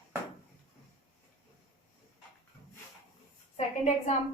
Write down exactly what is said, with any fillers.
Second example.